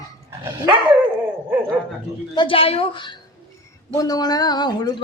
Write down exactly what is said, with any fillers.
তা যাই হোক বন্ধুগণেরা আমার হলুদ